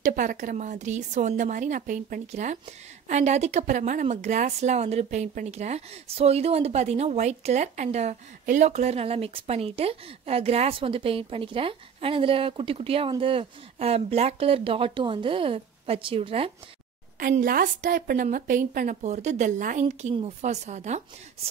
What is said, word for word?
பறக்கிற மாதிரி. ஸோ இந்த மாதிரி நான் பெயிண்ட் பண்ணிக்கிறேன். அண்ட் அதுக்கப்புறமா நம்ம கிராஸ்லாம் வந்துட்டு பெயிண்ட் பண்ணிக்கிறேன். ஸோ இது வந்து பார்த்தீங்கன்னா white colour and yellow colour நல்லா மிக்ஸ் பண்ணிவிட்டு கிராஸ் வந்து பெயிண்ட் பண்ணிக்கிறேன். அண்ட் அதில் குட்டி குட்டியாக வந்து பிளாக் கலர் டாட்டும் வந்து வச்சு விட்றேன். அண்ட் லாஸ்ட்டாக இப்போ நம்ம பெயிண்ட் பண்ண போகிறது த லயன் கிங் முஃபாசா தான்.